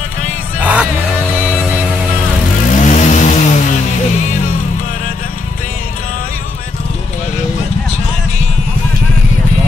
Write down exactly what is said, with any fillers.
(no speech)